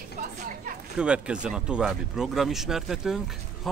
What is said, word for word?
Következzen a további programismertetőnk.